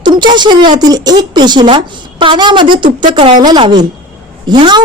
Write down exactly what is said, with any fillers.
तुमच्या शरीरातील एक पेशीला पाण्यामध्ये तृप्त करायला लावेल. ह्या